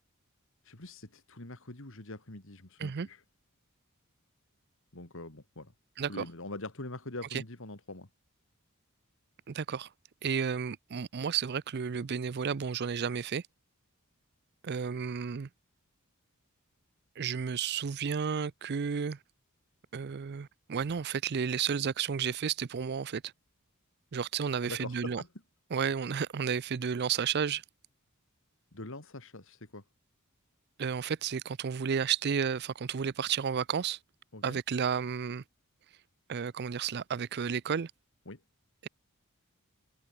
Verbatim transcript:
Je sais plus si c'était tous les mercredis ou jeudis après-midi, je me souviens Mmh mh. plus. Donc heu, bon, voilà. Tous les D'accord. on va dire tous les mercredis OK. après-midi pendant trois mois. D'accord et hem, m moi, c'est vrai que le le bénévolat, bon, j'en ai jamais fait. Hem je me souviens que, heu, ouais, non, en fait, les les seules actions que j'ai fait, c'était pour moi, en fait. Genre, tu sais, on avait fait D'accord. de l'en ouais, on a on avait fait de l'ensachage. De l'ensachage, c'est quoi? Heu, en fait, c'est quand on voulait acheter, heu, enfin, quand on voulait partir en vacances OK. avec la, mmh, heu, comment dire cela? Avec, heu, l'école Oui.